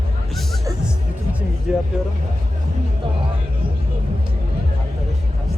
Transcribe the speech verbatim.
YouTube için video yapıyorum da. Tamam.